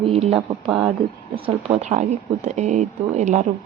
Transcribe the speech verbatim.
ಇಲ್ಲ ಪಾಪ ಅದು ಸ್ವಲ್ಪ ಹೊತ್ತು ಹಾಗೆ ಕೂತೇ ಇದ್ದು ಎಲ್ಲರೂ